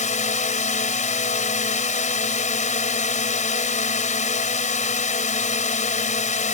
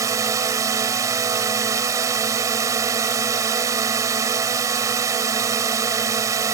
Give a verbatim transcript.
(no speech)